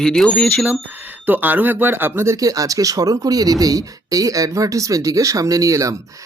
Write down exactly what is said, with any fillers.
Video দিয়েছিলাম। তো আরও একবার আপনাদেরকে আজকে স্মরণ করিয়ে দিতেই এই অ্যাডভার্টিসমেন্টটিকে সামনে নিয়ে এলাম।